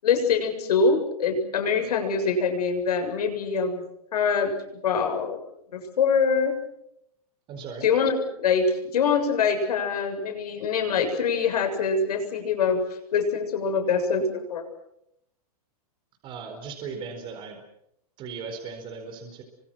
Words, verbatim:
listening to in American music. I mean that maybe I've heard about before. I'm sorry. Do you want like do you want to like uh, maybe name like three artists? Let's see if I've listened to one of their songs before. Uh, just three bands that I, three U S bands that I've listened to.